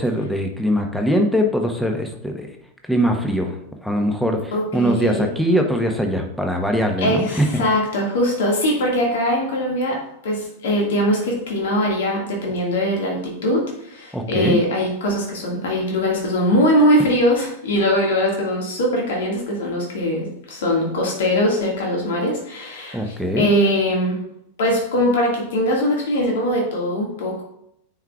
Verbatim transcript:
ser de clima caliente, puedo ser este de clima frío. A lo mejor Ok. unos días aquí, otros días allá, para variarle, ¿no? Exacto, justo. Sí, porque acá en Colombia, pues eh, digamos que el clima varía dependiendo de la altitud. Ok, Eh, hay cosas que son, hay lugares que son muy, muy fríos y luego hay lugares que son súper calientes, que son los que son costeros cerca de los mares. ok. Eh, pues como para que tengas una experiencia como de todo un poco.